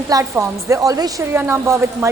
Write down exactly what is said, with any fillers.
platforms. They always share your number with multiple